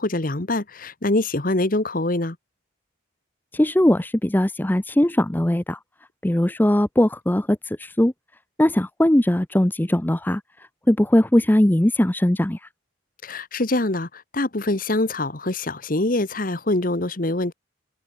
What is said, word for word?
或者凉拌，那你喜欢哪种口味呢？其实我是比较喜欢清爽的味道，比如说薄荷和紫苏。那想混着种几种的话，会不会互相影响生长呀？是这样的，大部分香草和小型叶菜混种都是没问题。